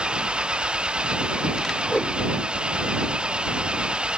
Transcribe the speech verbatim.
(no speech)